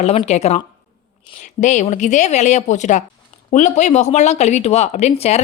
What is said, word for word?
பல்லவன் கேட்குறான். டேய், உனக்கு இதே வேலையாக போச்சுடா, உள்ளே போய் முகமெல்லாம் கழுவிட்டு வா அப்படின்னு சேர